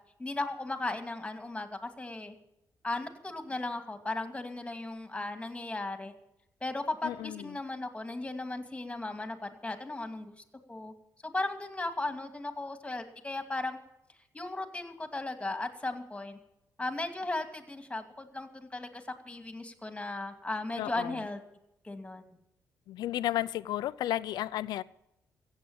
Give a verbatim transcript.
Hindi na ako kumakain ng ano, umaga kasi, ah, natutulog na lang ako parang gano'n na lang yung, ah, nangyayari. Pero kapag gising Mm. naman ako nandiyan naman sina mama na pa tinatanong anong gusto ko. So, parang do'n nga ako ano, do'n ako swerte kaya parang yung routine ko talaga at some point, ah, medyo healthy din siya bukod lang do'n talaga sa cravings ko na, ah, medyo Oo. unhealthy, gano'n. Hindi naman siguro palagi ang unhealth